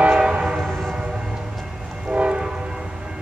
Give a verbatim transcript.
(no speech)